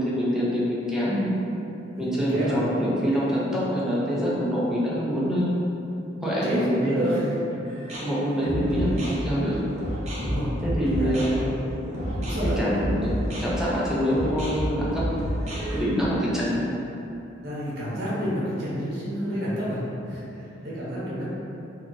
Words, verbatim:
thì mình tiền thì mình kém thì mình chơi mình Yeah. chọc, kiểu, phi long thần tốc hay là tê giác cuồng nộ mình đã muốn, ơ, huệ rồi. Xịn đi rồi. Một môn đấy mình nghĩ là mình không theo được. Thế thì, ờ, chắc chắn cảm giác bạn chơi mới một môn đẳng cấp đỉnh nóc kịch trần. Ra thì cảm giác mình nó kịch trần chứ chứ không thấy đẳng cấp à? Thấy cảm giác đẳng cấp.